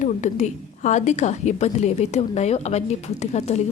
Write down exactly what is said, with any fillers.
ఉంటుంది. ఆర్థిక ఇబ్బందులు ఏవైతే ఉన్నాయో అవన్నీ పూర్తిగా తొలగి